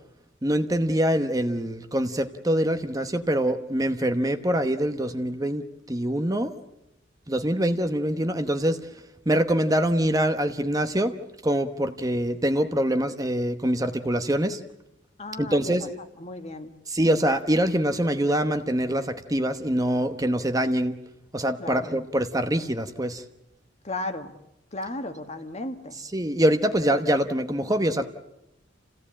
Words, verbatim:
No entendía el, el concepto de ir al gimnasio, pero me enfermé por ahí del dos mil veintiuno, dos mil veinte, dos mil veintiuno, entonces me recomendaron ir al, al gimnasio como porque tengo problemas eh, con mis articulaciones. Ah, Entonces, muy bien. sí, o sea, ir al gimnasio me ayuda a mantenerlas activas y no que no se dañen, o sea, para, Claro, por, por estar rígidas, pues. claro, claro, totalmente. Sí, y ahorita pues ya, ya lo tomé como hobby, o sea,